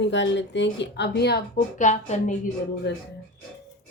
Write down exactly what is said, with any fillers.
निकाल लेते हैं कि अभी आपको क्या करने की ज़रूरत है।